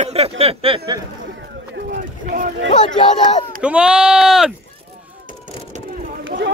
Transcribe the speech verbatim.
Come on, Jordan! Come on!